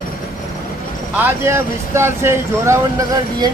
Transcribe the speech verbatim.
આ જે વિસ્તાર છે એ જોરાવરનગર ડી